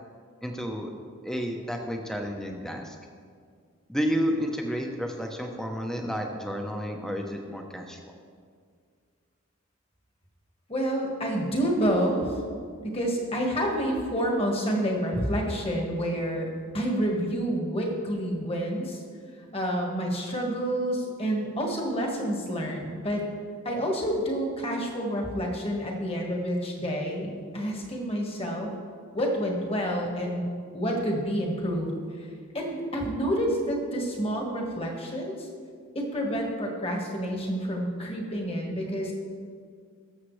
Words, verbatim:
into a technically challenging task. Do you integrate reflection formally like journaling or is it more casual? Well, I do both because I have a formal Sunday reflection where I review weekly wins, uh, my struggles, and also lessons learned. But I also do casual reflection at the end of each day, asking myself what went well and what could be improved. And I've noticed that the small reflections it prevent procrastination from creeping in because